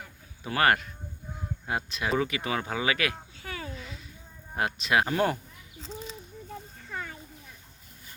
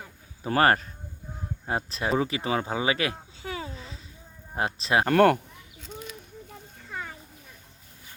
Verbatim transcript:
তোমার? আচ্ছা, গরু কি তোমার ভালো লাগে? আচ্ছা আম্মু